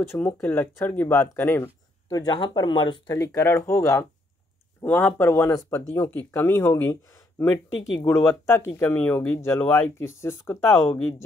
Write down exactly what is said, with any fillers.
कुछ मुख्य लक्षण की बात करें तो जहाँ पर मरुस्थलीकरण होगा वहाँ पर वनस्पतियों की कमी होगी, मिट्टी की गुणवत्ता की कमी होगी, जलवायु की शुष्कता होगी,